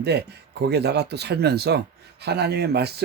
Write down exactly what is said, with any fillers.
근데 거기에다가 또 살면서 하나님의 말씀